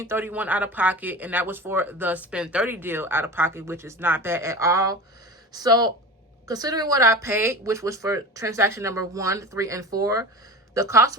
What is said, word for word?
thirty-one out of pocket, and that was for the spend thirty deal out of pocket, which is not bad at all. So considering what I paid, which was for transaction number one, three, and four, the cost